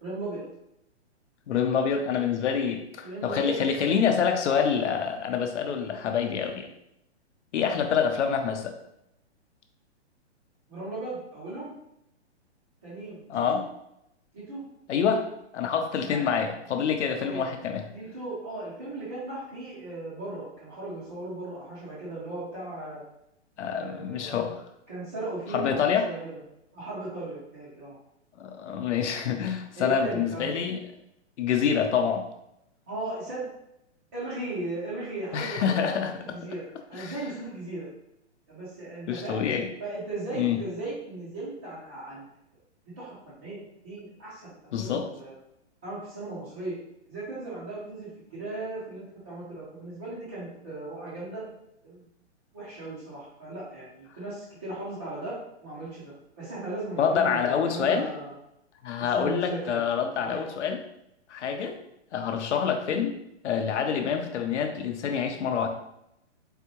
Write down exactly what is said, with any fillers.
ابراهيم الابيض ابراهيم الابيض. انا بالنسبه لي، طب خلي خلي خليني اسالك سؤال، آه، انا بساله لحبايبي قوي. ايه احلى ثلاث افلام لاحمد السقا؟ ابراهيم الابيض اولهم، تانيين اه تيتو. ايوه، انا حاطط الاثنين معايا، فاضل لي كده فيلم واحد كمان. تيتو اه الفيلم اللي كان راح فيه آه، بره، كان خرج يصوروا بره او حاجه شبه كده، اللي هو بتاع آه مش هو. آه، كان سرقوا حرب فيه او حاجه شبه ايطاليا. كده. آه، حرب ايطاليا بتهيألي اه. آه ماشي. بس ايه انا التاني بالنسبه طيب؟ لي الجزيره طبعا. اه سد، الغي الغي حرب ايطاليا ونسيب الجزيره، انا ازاي نسيت الجزيره؟ بس انت مش فاهم، طبيعي. فانت ازاي انت امم ازاي نزلت عن عن دي تحفه فنيه، دي من احسن الافلام بالظبط. اللي اتعملت في السينما المصريه. ازاي تنزل بعدها وتنزل في الجراف اللي انت كنت عملته ده؟ فبالنسبه لي دي كانت آه، وقعه جامده، وحشه قوي صراحه. فلا يعني في ناس كتير حافظت على ده وما عملتش ده، بس احنا لازم ردا نكون على اول سؤال، عملنا لسان هقول لك شاكر. آه، رد على اول ايوه سؤال. حاجه، آه، هرشح لك فيلم آه، لعادل امام في الثمانينات، الانسان يعيش مره واحده.